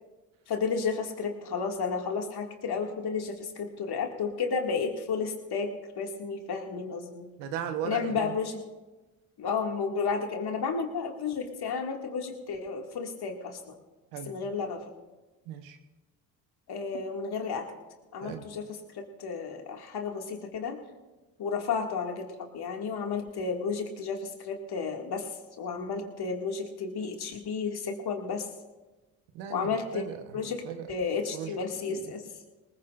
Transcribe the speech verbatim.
فاضل الجافا سكريبت. خلاص انا خلصت حاجات كتير قوي، فاضل الجافا سكريبت والرياكت وكده بقيت فول ستاك رسمي فهمي مظبوط. ده ده على الورق نعمل بقى يعني. بروجكت. اه وبعد كده ما انا بعمل بقى بروجكت، يعني انا عملت بروجكت فول ستاك اصلا بس حلو. من غير لارافيل. ماشي. آه، ومن غير رياكت عملته حلو. جافا سكريبت، آه، حاجة بسيطة كده ورفعته على جيت هاب يعني. وعملت بروجكت جافا سكريبت آه، بس، وعملت بروجكت بي اتش بي سيكوال بس، لا انت وعملت محتاجة بروجكت محتاجة اتش تي ام ال بروجكت. سي اس اس.